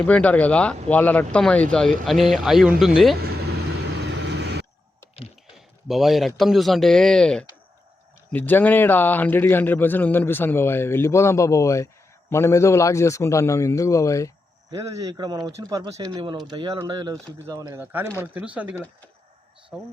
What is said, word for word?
చనిపోయింటారు కదా, వాళ్ళ రక్తం అవుతుంది అని అయి ఉంటుంది బాబాయ్. రక్తం చూస్తుంటే నిజంగానే ఇక్కడ హండ్రెడ్కి హండ్రెడ్ పర్సెంట్ ఉందనిపిస్తుంది బాబాయ్. వెళ్ళిపోదాం బా బాబాయ్, మనం ఏదో వ్లాగ్ చేసుకుంటున్నాం. ఎందుకు బాబాయ్? లేదు ఇక్కడ మనం వచ్చిన పర్పస్ ఏంది, మనం దయ్యాలు ఉన్నాయో లేదో చూపిద్దామని కదా, కానీ మనకు తెలుస్తుంది ఇక్కడ సౌండ్